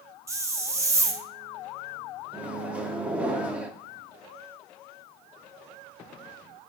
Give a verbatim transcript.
(no speech)